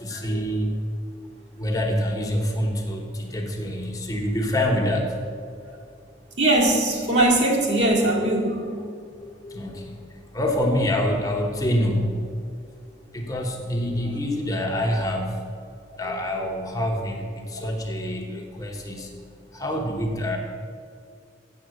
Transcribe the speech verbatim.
to see whether they can use your phone to detect where it is. So you'll be fine with that. Yes, for my safety, yes, I will. Okay. Well, for me, I would, I would say no. Because the, the issue that I have, that I will have in, in such a request is, how do we guard